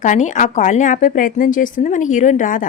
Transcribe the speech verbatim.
కానీ ఆ కాల్ని ఆపే ప్రయత్నం చేస్తుంది మన హీరోయిన్ రాధ.